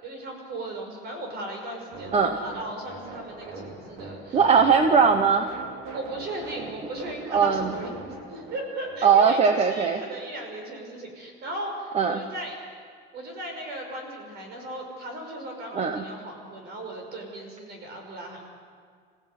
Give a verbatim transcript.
有点像坡的东西，反正我爬了一段时间，然后嗯。爬到算是他们那个城市的你说 Alhambra 吗？我不确定我不确定它叫什么名嗯。字，因哦，OK 为就 OK 是可 OK。能一两年前的事情。然后我就嗯。在我就在那个观景台，那时候爬上去的时候刚好已经嗯。要黄昏，然后我的对面是那个阿布拉罕。